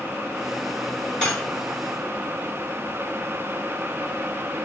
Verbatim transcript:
(no speech)